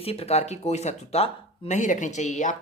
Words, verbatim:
किसी प्रकार की कोई शत्रुता नहीं रखनी चाहिए। आप